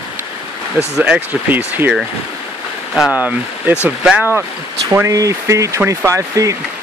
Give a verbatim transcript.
This is an extra piece here. Um, it's about twenty feet, twenty-five feet.